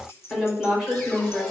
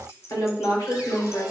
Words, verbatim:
An obnoxious member